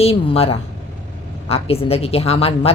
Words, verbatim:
marah. आपकी ज़िंदगी के हामान मर